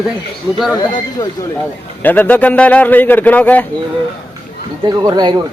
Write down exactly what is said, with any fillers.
ഏതാ ഇതൊക്കെ എന്തായാലും ഈ കിടക്കണൊക്കെ ഇതൊക്കെ കുറഞ്ഞായിരം